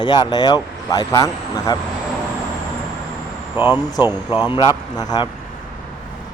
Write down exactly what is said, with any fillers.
ญาติแล้วหลายครั้งนะครับพร้อมส่งพร้อมรับนะครับ